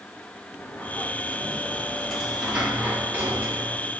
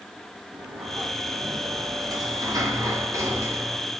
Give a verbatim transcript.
(no speech)